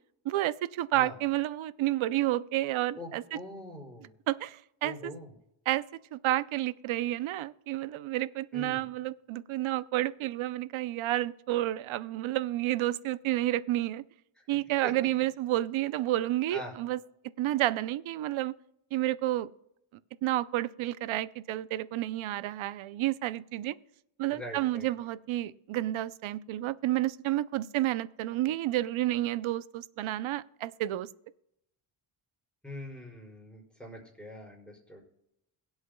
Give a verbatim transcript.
वो ऐसे छुपा हाँ। के मतलब वो इतनी बड़ी होके और ऐसे ओहो! ऐसे ओहो! ऐसे छुपा के लिख रही है ना कि मतलब मेरे को इतना हुँ। मतलब खुद को इतना ऑकवर्ड फ़ील हुआ। मैंने कहा यार छोड़ अब मतलब ये दोस्ती-वोस्ती नहीं रखनी है। ठीक है, अगर ये मेरे से बोलती है तो बोलूँगी, हाँ। बस इतना ज़्यादा नहीं कि मतलब कि मेरे को इतना ऑकवर्ड फ़ील कराए कि चल तेरे को नहीं आ रहा है, ये सारी चीज़ें। मतलब तब राइट, मुझे राइट, राइट। बहुत ही गंदा उस टाइम फ़ील हुआ। फिर मैंने सोचा मैं खुद से मेहनत करूँगी, ज़रूरी नहीं है दोस्त-वोस्त बनाना, ऐसे दोस्त। हुँ, समझ गया, अंडरस्टूड।